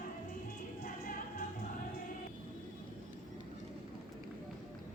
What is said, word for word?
(no speech)